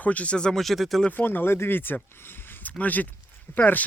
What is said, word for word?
хочеться замочити телефон, але дивіться. Значить, перше,